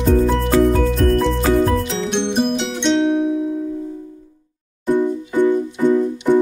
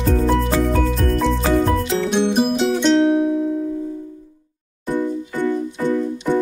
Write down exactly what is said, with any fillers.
(no speech)